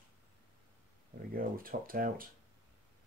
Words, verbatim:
There we go, we've topped out.